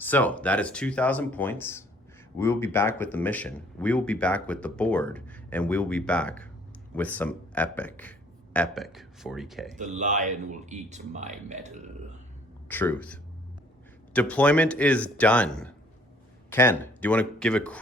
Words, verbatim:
So that is two thousand points. We will be back with the mission. We will be back with the board, and we will be back with some epic, epic forty K. The lion will eat my medal. Truth. Deployment is done. Ken, do you want to give a